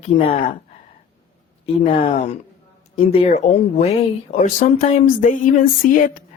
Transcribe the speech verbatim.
in a in a in their own way, or sometimes they even see it